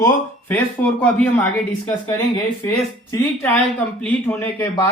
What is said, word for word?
तो phase four को अभी हम आगे डिस्कस करेंगे। फेज थ्री ट्रायल कंप्लीट होने के बाद